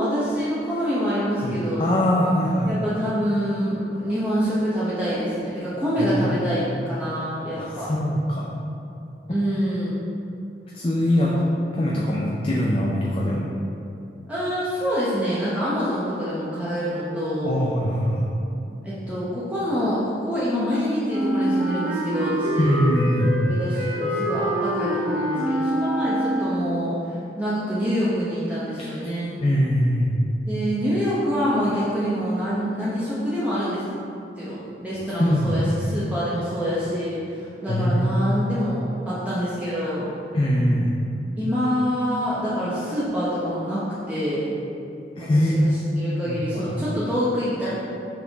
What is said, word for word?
私の好みもありますけど、ああ、はいはい。やっぱ多分、日本食食べたいですね。てか、米が食べたいかな、やっあ、ぱ。そうか。うん。普通になんか米とかも売ってるんや、アメリカでも。あー、そうですね。なんかアマゾンとかでも買えるのああ、と、はいはいはい。えっと、ここの、ここ今マイアミっていうところに住んでるんですけど、うんう私、んうん。フロリダ州のすごいあったかいところなんですけど、その前ずっともう長くニューヨークにいたんですよね。うん。で、ニューヨークはもう逆にもう何、何食でもあるんですよ。レストランもそうやし、スーパーでもそうやし、だから何でもあったんですけど、うん。今、だからスーパーとかもなくて、私が知ってる限り、そう、ちょっと遠く行った